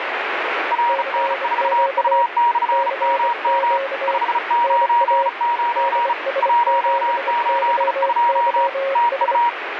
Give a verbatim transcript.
(no speech)